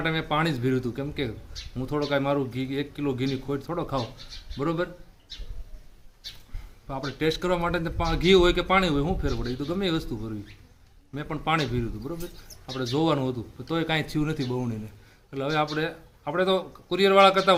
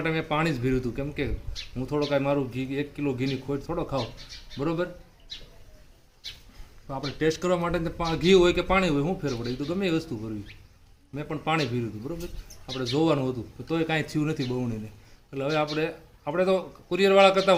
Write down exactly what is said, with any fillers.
મેં પાણી જ ભર્યું હતું, કેમ કે હું થોડો કાંઈ મારું ઘી એક કિલો ઘીની ખોટ થોડો ખાઉં, બરાબર. તો આપણે ટેસ્ટ કરવા માટે ઘી હોય કે પાણી હોય, શું ફેર પડે, એ તો ગમે એ વસ્તુ ભરવી. મેં પણ પાણી ભર્યું હતું, બરાબર. આપણે જોવાનું હતું, તોય કાંઈ થયું નથી બહુણીને. એટલે હવે આપણે આપણે તો કુરિયરવાળા કરતાં